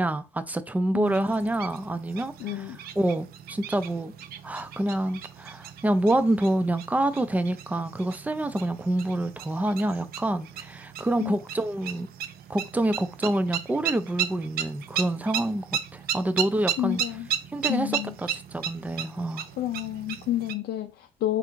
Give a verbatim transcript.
아 진짜 존버를 하냐 아니면 음. 어 진짜 뭐 아 그냥 그냥 모아둔 돈 그냥 까도 되니까 그거 쓰면서 그냥 공부를 더 하냐 약간 그런 걱정 걱정에 걱정을 그냥 꼬리를 물고 있는 그런 상황인 것 같아. 아 근데 너도 약간 근데, 힘들긴 음. 했었겠다 진짜. 근데 아. 그래 근데 이제 너